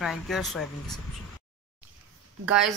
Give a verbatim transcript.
Fry की और soybean की सब्जी। गाइस